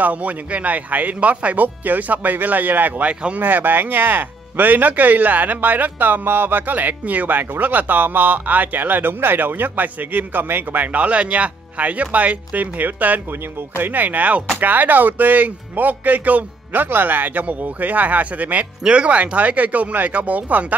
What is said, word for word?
Mua những cây này hãy inbox Facebook chứ Shopee với Lazada của bay không hề bán nha. Vì nó kỳ lạ nên bay rất tò mò và có lẽ nhiều bạn cũng rất là tò mò. Ai trả lời đúng đầy đủ nhất bay sẽ ghim comment của bạn đó lên nha. Hãy giúp bay tìm hiểu tên của những vũ khí này nào. Cái đầu tiên, một cây cung rất là lạ trong một vũ khí hai mươi hai xăng ti mét. Như các bạn thấy cây cung này có bốn phần tách